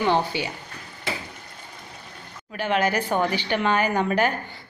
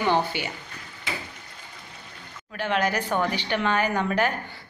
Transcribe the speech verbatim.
Of ചെയ്യാം. ഇവിടെ വളരെ സ്വാദിഷ്ടമായ നമ്മുടെ